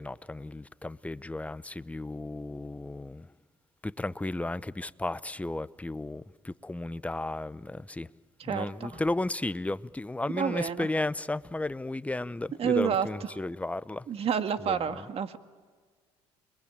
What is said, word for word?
no, il campeggio è anzi più, più tranquillo, anche più spazio, è più, più comunità, eh, sì. Non- Certo, te lo consiglio, ti- almeno va bene. un'esperienza, magari un weekend, io te lo ti Esatto, consiglio di farla, la, la farò. secondo me. la fa-